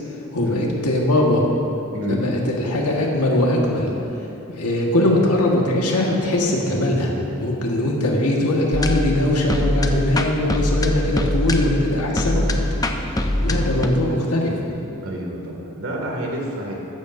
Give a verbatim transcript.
وبقت بابا، مم. فبقت الحاجة أجمل وأجمل. إيه، كل ما تقرب وتعيشها بتحس بجمالها. ممكن وأنت بعيد يقول لك يا عم دي دوشة أوي، يعني النهاية المصرية كده تقول إن ده أحسن وقت. لا، ده موضوع مختلف. ايوه طبعا، لا لا هيلف هي